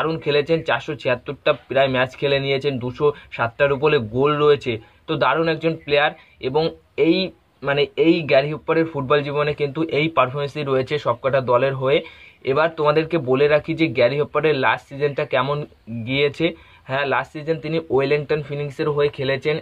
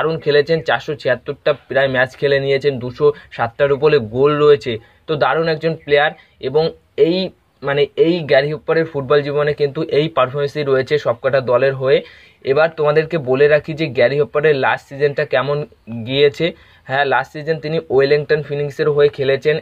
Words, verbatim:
দারুণ খেলেছেন, চারশো ছিয়াত্তরটা প্রায় ম্যাচ খেলে নিয়েছেন, দুশো সাতটার উপরে গোল রয়েছে, তো দারুণ একজন প্লেয়ার। এবং এই মানে এই গ্যারি হুপারের ফুটবল জীবনে কিন্তু এই পারফরমেন্সই রয়েছে সবকটা দলের হয়ে। এবার তোমাদেরকে বলে রাখি যে গ্যারি হুপারের লাস্ট সিজনটা কেমন গিয়েছে। হ্যাঁ, লাস্ট সিজন তিনি ওয়েলিংটন ফিনিক্সের হয়ে খেলেছেন